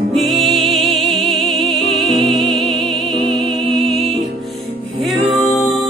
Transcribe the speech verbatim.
me.